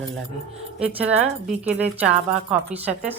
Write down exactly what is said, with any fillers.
ভালো লাগে। এছাড়া বিকেলে চা বা কফির সাথে